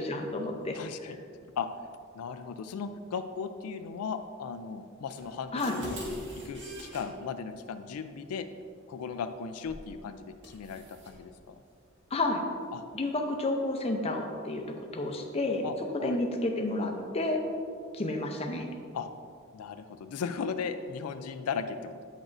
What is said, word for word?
じゃんと思って。確かに。あ、なるほど。その学校っていうのは、あの、まあ、その半年はい。行く期間までの期間の準備で、ここの学校にしようっていう感じで決められた感じですか？はあ、い。留学情報センターっていうとこ通しあ、て、そこではい。見つけてもらって決めましたね。あ、なるほど。で、そこで日本人だらけってこと？